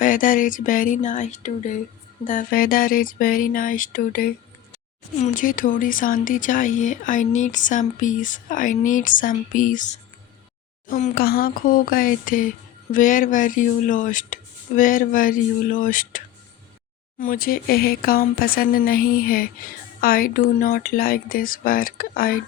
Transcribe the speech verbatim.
Weather is very nice today. The weather is very nice today. मुझे थोड़ी शांति चाहिए. I need some peace. I need some peace. तुम कहाँ खो गए थे? Where were you lost? Where were you lost? मुझे यह काम पसंद नहीं है. I do not like this work. I